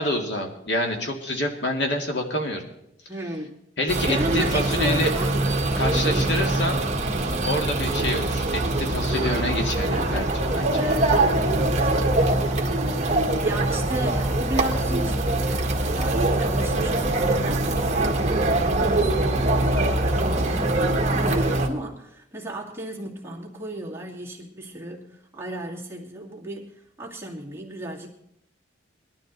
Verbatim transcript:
da uzağım. Yani çok sıcak. Ben nedense bakamıyorum. Hmm. Hele ki etli fasulyeyle karşılaştırırsam orada bir şey olur. Etli fasulye öne geçer bence. Ya işte ama mesela Akdeniz mutfağında koyuyorlar yeşil bir sürü ayrı ayrı sebze. Bu bir akşam yemeği güzelce